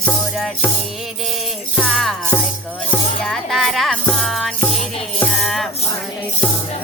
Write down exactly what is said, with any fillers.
મૂર્તિ દેખાય કનૈયા તારા મંદિરે